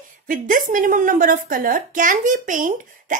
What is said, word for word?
With this minimum number of color, can we paint the